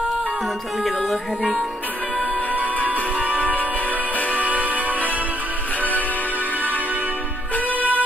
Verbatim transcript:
And I'm starting to get a little headache.